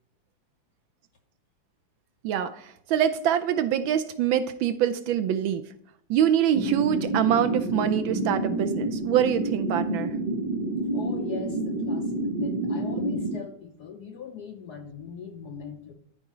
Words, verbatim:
Yeah, so let's start with the biggest myth people still believe. You need a huge amount of money to start a business. What do you think, partner? Oh, yes, the classic myth. I always tell people you don't need money, you need momentum.